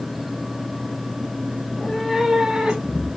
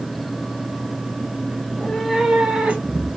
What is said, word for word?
(no speech)